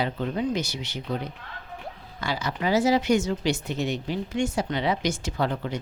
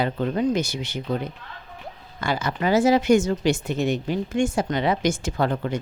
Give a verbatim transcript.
Share করবেন বেশি বেশি করে। আর আপনারা যারা ফেসবুক পেজ থেকে দেখবেন প্লিজ আপনারা পেজটি ফলো করে